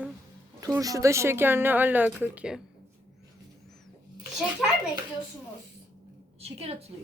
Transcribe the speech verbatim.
Turşuda şeker ne alaka ki? Şeker mi ekliyorsunuz? Şeker atılıyor.